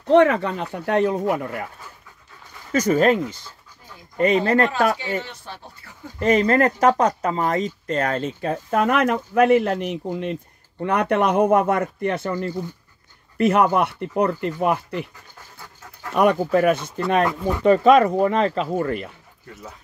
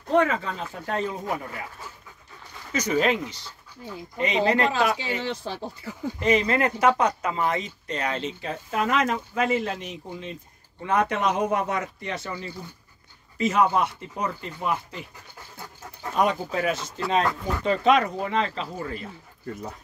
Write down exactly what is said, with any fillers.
Koiran kannalta tämä ei ollut huono reaktio. Pysy hengissä. Niin, ei, mene ta- ei, ei mene tapattamaan itseään. Eli tämä on aina välillä niin kuin, niin, kun ajatellaan hovavarttia, se on niin kuin pihavahti, portinvahti alkuperäisesti näin, mutta toi karhu on aika hurja. Kyllä.